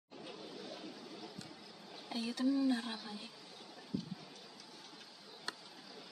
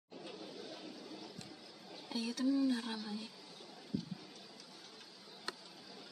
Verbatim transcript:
Ayo temenan ramai.